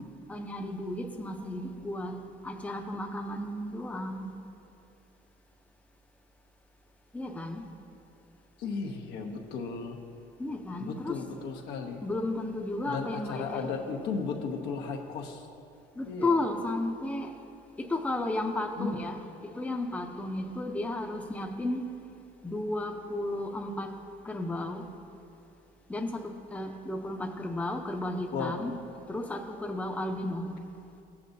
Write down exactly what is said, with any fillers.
e, nyari duit semasa hidup buat acara pemakaman doang. Iya kan? Iya betul. Iya kan? Betul, terus betul sekali. Belum tentu juga dan apa yang acara mereka adat itu betul-betul high cost. Betul, iya. Sampai itu kalau yang patung hmm. ya, itu yang patung itu dia harus nyiapin dua puluh empat kerbau dan satu eh, dua puluh empat kerbau kerbau hitam, wow. Terus satu kerbau albino.